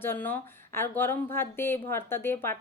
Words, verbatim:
জন্য। আর গরম ভাত দিয়ে ভর্তা দিয়ে